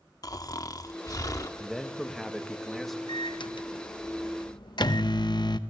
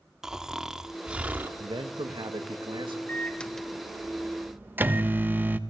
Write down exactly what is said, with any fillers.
Then cohabiting with